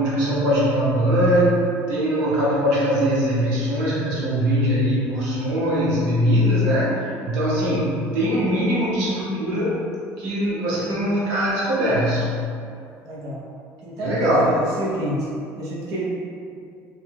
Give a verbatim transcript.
onde o pessoal pode tomar banho, tem um local que pode fazer as refeições para o pessoal vende ali porções, bebidas, né? Então, assim, tem um mínimo de estrutura que vocês não vão ficar descobertos. Legal. É Então, legal. Pedro, é o seguinte, a gente queria